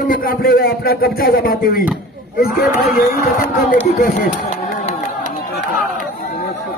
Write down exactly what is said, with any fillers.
मुकाबले में अपना कब्जा जमाती हुई इसके बाद यही खत्म करने की कोशिश।